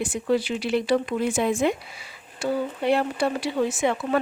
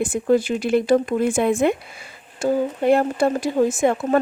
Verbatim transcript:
বেছিকৈ জুই দিলে একদম পুৰি যায় যে। তো এয়া মোটামুটি হৈছে, অকণমান